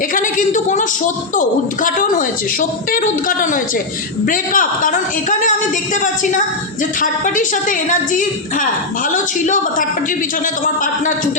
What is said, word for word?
এখানে কিন্তু কোনো সত্য উদ্ঘাটন হয়েছে, সত্যের উদ্ঘাটন হয়েছে, ব্রেকআপ। কারণ এখানে আমি দেখতে পাচ্ছি না যে থার্ড পার্টির সাথে এনার্জি হ্যাঁ ভালো ছিল, বা থার্ড পার্টির পিছনে তোমার পার্টনার ছুটে